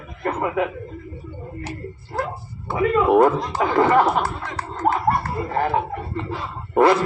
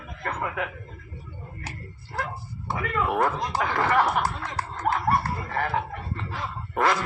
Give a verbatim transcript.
Four. Four.